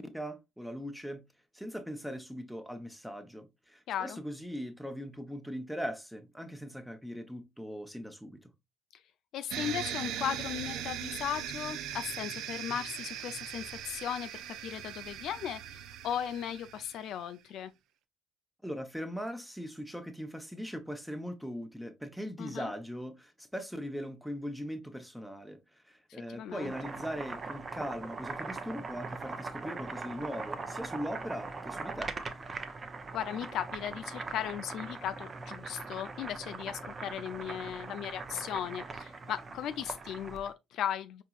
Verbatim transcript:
tecnica o la luce, senza pensare subito al messaggio. Spesso Chiaro. così trovi un tuo punto di interesse, anche senza capire tutto sin da subito. E se invece un quadro mi mette a disagio, ha senso fermarsi su questa sensazione per capire da dove viene o è meglio passare oltre? Allora, fermarsi su ciò che ti infastidisce può essere molto utile, perché il Mhm, disagio spesso rivela un coinvolgimento personale. Eh, poi effettivamente. analizzare con calma cosa ti disturba può anche farti scoprire qualcosa di nuovo, sia sull'opera che su di te. Guarda, mi capita di cercare un significato giusto invece di ascoltare le mie- la mia reazione, ma come distingo tra il